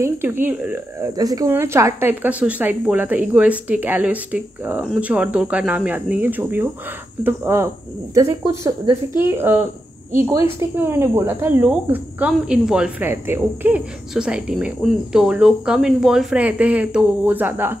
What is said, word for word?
क्योंकि जैसे कि उन्होंने चार टाइप का सुसाइड बोला था, इगोइस्टिक, एलोइस्टिक, मुझे और दो का नाम याद नहीं है, जो भी हो। मतलब जैसे कुछ जैसे कि ईगोइस्टिक में उन्होंने बोला था लोग कम इन्वॉल्व रहते, ओके, सोसाइटी में उन तो लोग कम इन्वॉल्व रहते हैं तो वो ज़्यादा